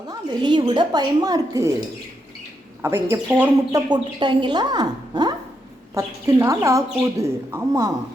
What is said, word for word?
ஆனால் வெளியே விட பயமாக இருக்குது. அவள் இங்கே போர் முட்டை போட்டுட்டாங்களா? ஆ பத்து நாள் ஆக போகுது. ஆமாம்,